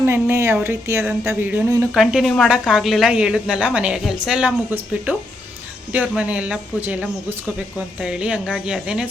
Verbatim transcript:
ನೆನ್ನೆ ಯಾವ ರೀತಿಯಾದಂಥ ವೀಡಿಯೋನು ಇನ್ನು ಕಂಟಿನ್ಯೂ ಮಾಡೋಕ್ಕಾಗಲಿಲ್ಲ, ಹೇಳಿದ್ನಲ್ಲ ಮನೆಯ ಕೆಲಸ ಎಲ್ಲ ಮುಗಿಸ್ಬಿಟ್ಟು ದೇವ್ರ ಮನೆಯೆಲ್ಲ ಪೂಜೆ ಎಲ್ಲ ಮುಗಿಸ್ಕೋಬೇಕು ಅಂತ ಹೇಳಿ, ಹಂಗಾಗಿ ಅದೇನೇ